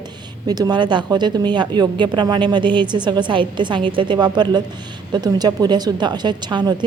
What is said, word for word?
मी तुम्हाला दाखवते। तुम्ही योग्य प्रमाणामध्ये हे जे सगळं साहित्य सांगितलं ते वापरलं तर तुमच्या पुऱ्यासुद्धा अशा छान होतील।